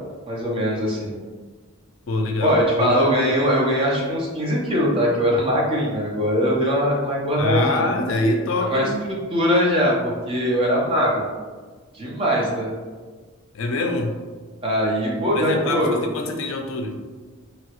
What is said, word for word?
mais ou menos assim. Pô, Ó, eu legal. te falar, eu ganhei, eu ganhei acho que uns quinze quilos, tá? Que eu era magrinho. Agora eu dei uma, uma engordadinha. Ah, aí Deu toca, uma hein? estrutura já, porque eu era magro. Demais, tá? É mesmo? Aí, pô, Por daí, exemplo, ah, você pô, tem quanto você tem de altura?